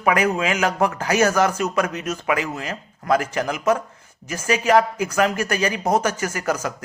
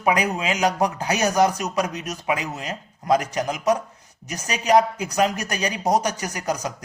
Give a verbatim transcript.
पड़े हुए हैं, लगभग ढाई हजार से ऊपर वीडियोस पड़े हुए हैं हमारे चैनल पर, जिससे कि आप एग्जाम की तैयारी बहुत अच्छे से कर सकते हैं।